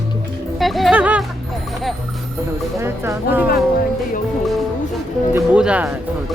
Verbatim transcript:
진짜. 근데 여기 근데 모자